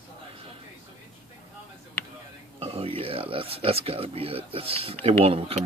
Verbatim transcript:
Oh yeah, that's that's got to be it. That's it. Won't come.